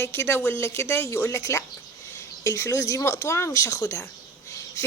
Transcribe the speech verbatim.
كده ولا كده يقولك لا الفلوس دي مقطوعة مش هاخدها.